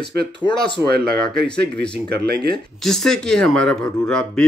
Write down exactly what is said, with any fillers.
इसमें थोड़ा सा ऑयल लगाकर इसे ग्रीसिंग कर लेंगे, जिससे कि हमारा भटूरा